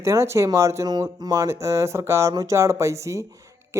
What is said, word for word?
ਤੇ ਨਾ ਛੇ ਮਾਰਚ ਨੂੰ ਮਾਨ ਸਰਕਾਰ ਨੂੰ ਝਾੜ ਪਈ ਸੀ